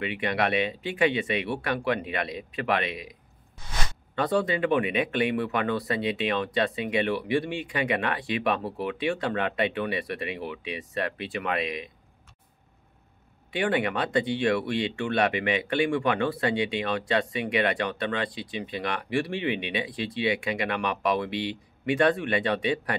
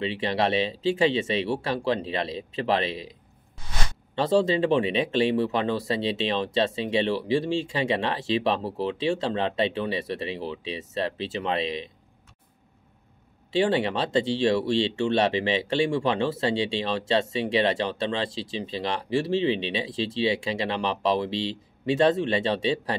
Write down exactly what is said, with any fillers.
အမေရိကန်ကလည်းအပြစ်ခတ်ရစဲကိုကန့်ကွက်နေတာလည်းဖြစ်ပါတယ်နောက်ဆုံးသတင်းတစ်ပုဒ်အနေနဲ့ကလိန်မူဖွားနှုံစံချိန်တင်အောင်ကြာဆင်းခဲ့လို့မြို့သမီးခန့်ကဏ္ဍအရေးပါမှုကိုတရုတ်သမ္မတတိုက်တွန်းတယ်ဆိုတဲ့သတင်းကိုတင်ဆက်ပေးကြပါမယ်တရုတ်နိုင်ငံမှာတက်ကြီးရွယ်ဦးရေတိုးလာပေမဲ့ကလိန်မူဖွားနှုံစံချိန်တင်အောင်ကြာဆင်းခဲ့တာကြောင့်သမ္မတရှီကျင်းဖျင်ကမြို့သမီးတွေအနေနဲ့အရေးကြီးတဲ့ခန့်ကဏ္ဍမှာပါဝင်ပြီးမိသားစုလမ်းကြောင်းတဲ့ဖန်